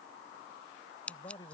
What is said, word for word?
His body was